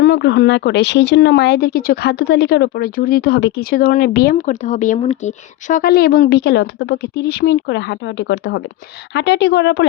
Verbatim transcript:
জন্মগ্রহণ না করে। সেই জন্য মায়েদের কিছু খাদ্য তালিকার উপরে জোর দিতে হবে, কিছু ধরনের ব্যায়াম করতে হবে, এমনকি সকালে এবং বিকেলে অন্ততপক্ষে তিরিশ মিনিট করে হাঁটাহাঁটি করতে হবে। হাঁটাহাঁটি করার ফলে